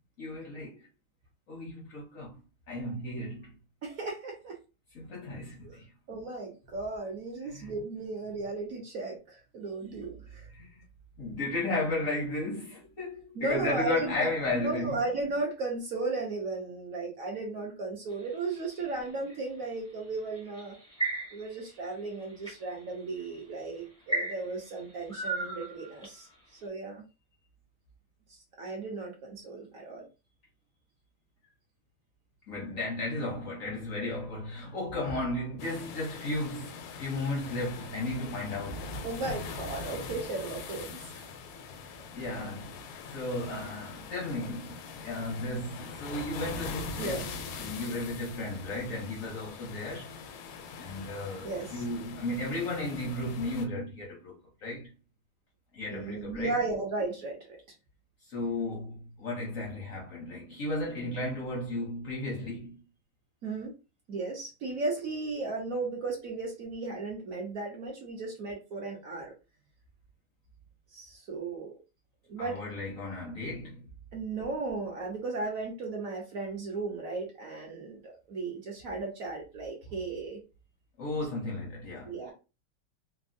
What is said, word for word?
You were like, oh, you broke up. I am here to sympathize with you. Oh my god, you just gave me a reality check, don't you? Did it happen like this? No, Because no, that is I what did I not. am No, I imagining. did not console anyone. Like, I did not console. It was just a random thing. Like, uh, we were in a, we were just traveling, and just randomly, like, uh, there was some tension between us. So yeah, s- I did not console at all. But that that is awkward. That is very awkward. Oh come on, just just few few moments left. I need to find out. Oh my god. Okay, Sherlock Holmes. Yeah. So uh, tell me, uh, this. So you went to this place. Yes. You were with your friends, right? And he was also there. And uh, Yes. you, I mean, everyone in the group knew that he had a breakup, right? He had a breakup, Mm, yeah, right? yeah, right, right, right. So what exactly happened? Like he wasn't inclined towards you previously. Hmm. Yes. Previously, uh, no, because previously we hadn't met that much. We just met for an hour. So, but Hour like on a date. no, uh, because I went to the my friend's room, right? And we just had a chat like, hey, Oh, something like that. Yeah. yeah.